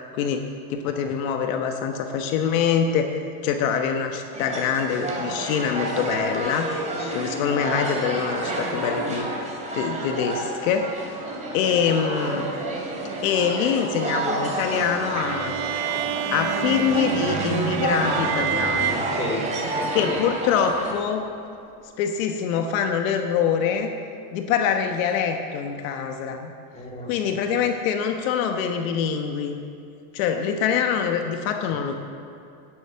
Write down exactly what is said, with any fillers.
quindi ti potevi muovere abbastanza facilmente, cioè trovavi una città grande, vicina, molto bella, quindi secondo me Heidelberg è una delle città più belle tedesche, e, e lì insegniamo italiano a, a figli di immigrati italiani, che purtroppo spessissimo fanno l'errore di parlare il dialetto in casa, quindi praticamente non sono veri bilingui, cioè l'italiano di fatto non lo